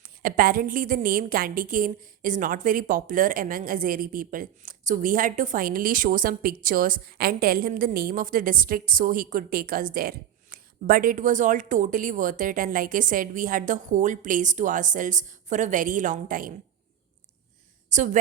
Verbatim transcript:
Apparently, the name candy cane is not very popular among Azeri people. So we had to finally show some pictures and tell him the name of the district so he could take us there. But it was all totally worth it, and like I said, we had the whole place to ourselves for a very long time. So